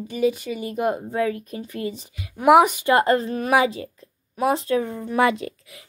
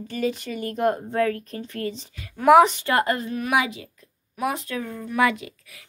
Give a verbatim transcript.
literally got very confused. Master of Magic. Master of Magic.